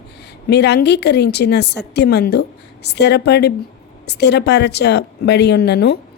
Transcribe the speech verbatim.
మీరు అంగీకరించిన సత్యమందు స్థిరపడి స్థిరపరచబడి ఉన్నను